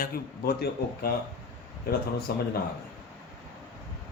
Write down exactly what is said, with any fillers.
ਕੋਈ ਬਹੁਤੇ ਔਖਾ ਜਿਹੜਾ ਤੁਹਾਨੂੰ ਸਮਝ ਨਾ ਆਵੇ।